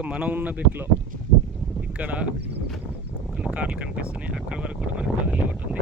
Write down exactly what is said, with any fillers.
మనం ఉన్న బిట్లో ఇక్కడ కొన్ని కార్లు కనిపిస్తున్నాయి, అక్కడ వరకు కూడా మనకి కదిలి ఉంటుంది.